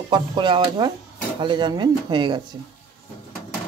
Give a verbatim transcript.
কট করে আওয়াজ হয় তাহলে জানবেন হয়ে গেছে।